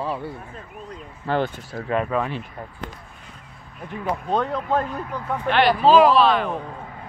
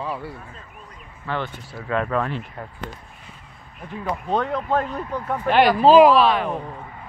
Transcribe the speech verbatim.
Wow, look at that. My was just so dry, bro. I need to catch it. I think the Julio plays lethal company. That is more wild.